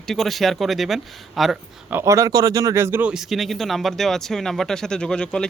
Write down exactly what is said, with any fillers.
একটি করে শেয়ার করে দেবেন। আর অর্ডার করার জন্য ড্রেসগুলো স্ক্রিনে কিন্তু নাম্বার দেওয়া আছে, ওই নাম্বারটার সাথে যোগাযোগ করলে